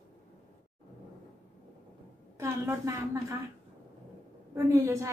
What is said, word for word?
การรดน้ำนะคะตัวนี้จะใช้